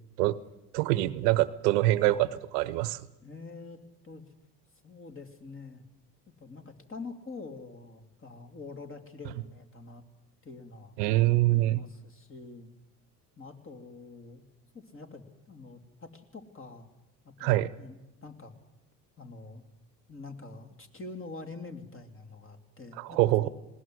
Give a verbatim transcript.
と特になんかどの辺が良かったとかあります？えーっと、そうですね。やっぱなんか北の方がオーロラ綺麗に見えたなっていうのはうありーん。ますし、まあ、あと、そうですね。やっぱりあの滝とか、あと、はい。えなんか、あの、なんか気球の割れ目みたいなのがあって、なんかそのほほほ。